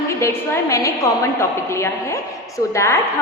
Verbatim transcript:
that's why मैंने common topic लिया है, सो दैट